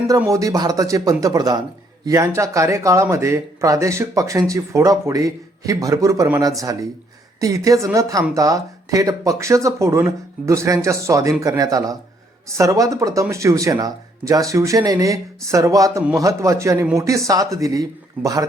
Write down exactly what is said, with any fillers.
नरेंद्र मोदी भारताचे पंतप्रधान यांच्या कार्यकाळामध्ये प्रादेशिक पक्षांची फोडाफोडी ही भरपूर प्रमाणात झाली। ती इथेच न थांबता थेट पक्षच फोडून दुसऱ्यांच्या स्वाधीन करण्यात आला। सर्वात प्रथम शिवसेना, ज्या शिवसेनेने सर्वात महत्त्वाची आणि मोठी साथ दिली भारत